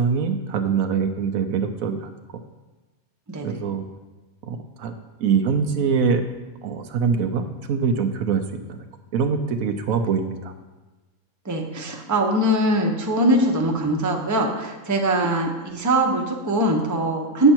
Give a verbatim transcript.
이 다른 나라에 굉장히 매력적이라는 거. 네네. 그래서 어 다 이 현지의 어 사람들과 충분히 좀 교류할 수 있다는 거. 이런 것들이 되게 좋아 보입니다. 네. 아 오늘 조언해 주셔서 너무 감사하고요. 제가 이 사업을 쪼끔 더 한